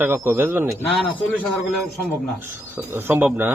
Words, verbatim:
টাকা কো বেচবেন নাকি? না না চল্লিশ হাজার করলে সম্ভব না, সম্ভব না।